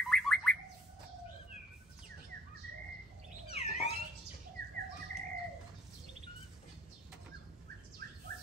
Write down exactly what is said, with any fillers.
(no speech)